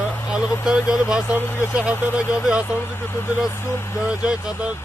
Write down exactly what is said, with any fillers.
Helikoptere gelip hastamızı geçen haftada geldi. Hastamızı götürdüler. Su döneceği kadar